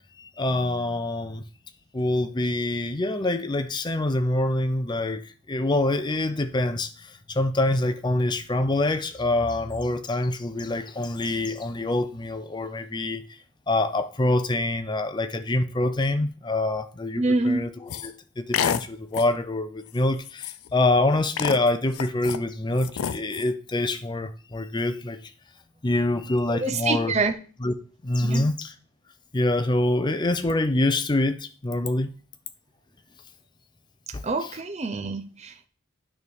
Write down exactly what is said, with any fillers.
um will be, yeah, like like same as the morning, like it, well it, it depends. Sometimes like only scrambled eggs, uh, and other times will be like only only oatmeal, or maybe uh, a protein, uh, like a gym protein, uh, that you prepare it with. It depends, with water or with milk. Uh, honestly, I do prefer it with milk. It, it tastes more more good, like you feel like It's more. thicker. Yeah. Mhm. Yeah, so it, it's what I used to eat normally. Okay.